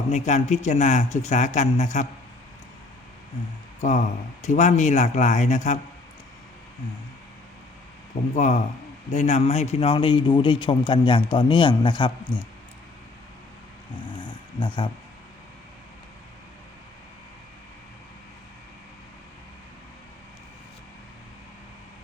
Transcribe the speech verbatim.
ในการพิจารณาศึกษากันนะครับก็ถือว่ามีหลากหลายนะครับผมก็ได้นำให้พี่น้องได้ดูได้ชมกันอย่างต่อเนื่องนะครับเนี่ยนะครับ